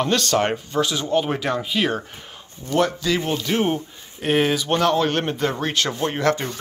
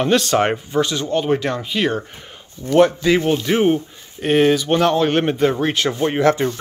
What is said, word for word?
on this side versus all the way down here, what they will do is will not only limit the reach of what you have to